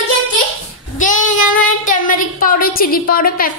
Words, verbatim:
de ya no hay turmeric powder, chili powder, pepper